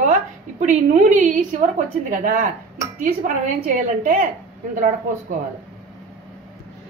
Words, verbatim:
ఇప్పుడు ఈ నూనె ఈ చివరికి వచ్చింది కదా, ఇది తీసి మనం ఏం చేయాలంటే ఇందులో పోసుకోవాలి.